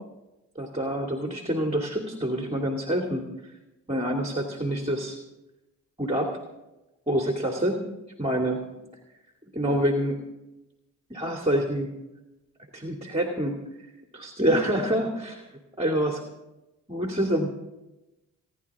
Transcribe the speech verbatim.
Da da da würde ich den unterstützen, da würde ich mal ganz helfen. Weil einerseits finde ich das Hut ab, große Klasse. Ich meine, genau wegen, ja, solchen Aktivitäten tust du ja einfach was Gutes am